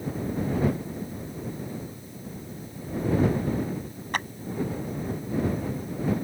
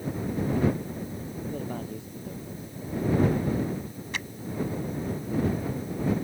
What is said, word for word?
I'm gonna find music to play first.